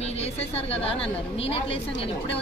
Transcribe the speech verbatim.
మీరు వేసేసారు కదా అని అన్నారు. నేను ఎట్లా వేసాను, నేను ఇప్పుడే